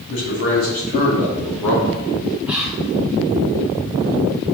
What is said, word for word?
Mister Francis Turner of Brooklyn.